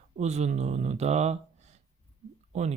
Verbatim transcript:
Uzunluğunu da on